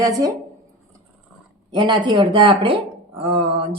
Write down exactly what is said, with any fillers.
છે એનાથી અડધા આપણે